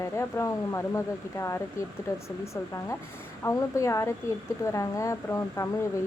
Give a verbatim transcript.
அப்புறம் அவங்க மருமக கிட்ட ஆரத்தி எடுத்துகிட்டு வர சொல்லி சொல்கிறாங்க. அவங்களும் போய் ஆரத்தி எடுத்துகிட்டு வராங்க. அப்புறம் தமிழ் வெளி